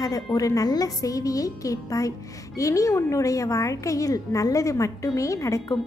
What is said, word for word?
ஒரு நல்ல செய்தியை கேட்பாய். இனி உன்னுடைய வாழ்க்கையில் நல்லது மட்டுமே நடக்கும்.